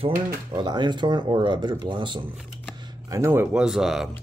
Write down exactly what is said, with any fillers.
Torn, or the Ion's Torn, or uh, Bitter Blossom. I know it was uh,